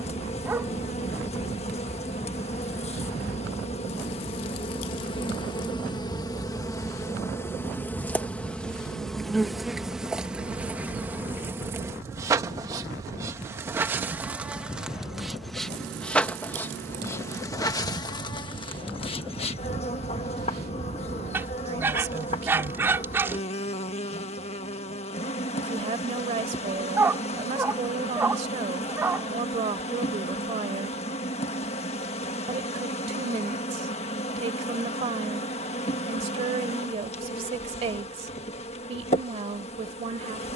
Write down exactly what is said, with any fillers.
Eggs, beaten well with one half